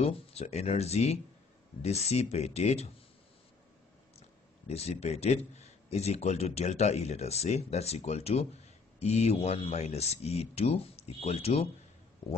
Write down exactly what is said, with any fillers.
So energy dissipated dissipated is equal to delta E, let us say. That's equal to E one minus E two equal to